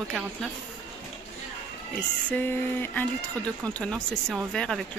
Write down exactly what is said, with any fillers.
quarante-neuf et c'est un litre de contenance et c'est en verre avec le